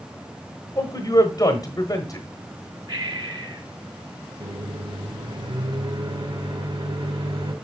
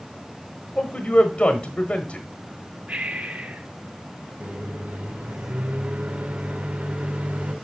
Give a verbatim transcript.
What could you have done to prevent it?